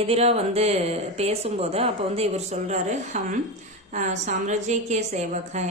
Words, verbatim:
எதிராக வந்து பேசும்போது அப்போ வந்து இவர் சொல்றாரு ஹம் साम्राज्य के सेवक हैं